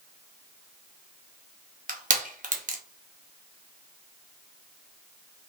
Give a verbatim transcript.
(no speech)